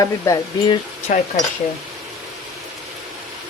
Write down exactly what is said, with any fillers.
Biber bir çay kaşığı.